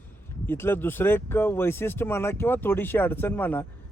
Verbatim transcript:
इथलं दुसरं एक वैशिष्ट्य म्हणा किंवा थोडीशी अडचण म्हणा